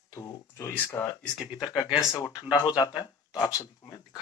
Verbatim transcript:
तो जो इसका इसके भीतर का गैस है वो ठंडा हो जाता है। तो आप सभी को मैं दिखा